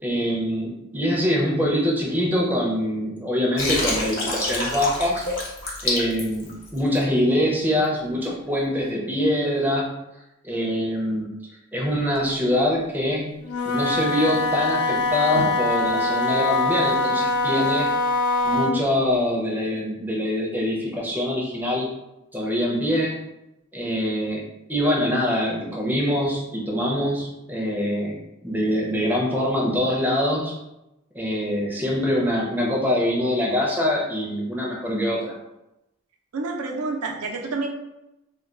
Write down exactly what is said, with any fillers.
Eh, y es así, es un pueblito chiquito, con, obviamente con edificaciones bajas, eh, muchas iglesias, muchos puentes de piedra. eh, es una ciudad que no se vio tan afectada por la Segunda Guerra Mundial, entonces tiene mucha de la, de la edificación original todavía en pie. Eh, y bueno, nada, comimos y tomamos eh, de, de gran forma en todos lados. Eh, siempre una, una copa de vino de la casa y una mejor que otra. Una pregunta, ya que tú también